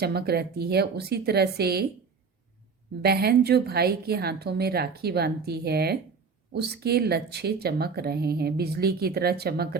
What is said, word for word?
चमक रहती है। उसी तरह से बहन जो भाई के हाथों में राखी बांधती है उसके लच्छे चमक रहे हैं, बिजली की तरह चमक